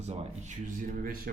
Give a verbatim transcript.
zaman iki yüz yirmi beş